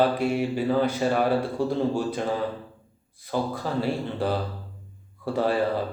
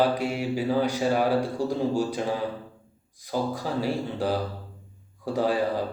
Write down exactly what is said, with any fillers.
ਕਿ ਬਿਨਾਂ ਸ਼ਰਾਰਤ ਖੁਦ ਨੂੰ ਗੋਚਣਾ ਸੌਖਾ ਨਹੀਂ ਹੁੰਦਾ। ਖੁਦਾਇਆ